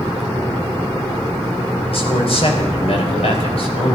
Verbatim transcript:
Scored second in medical ethics.